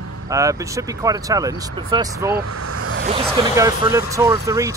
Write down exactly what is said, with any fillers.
uh, but it should be quite a challenge. But first of all, we're just going to go for a little tour of the region.